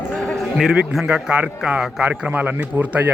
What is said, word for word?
నిర్విఘ్నంగా కార్య కార్యక్రమాలన్నీ పూర్తయ్యాయి.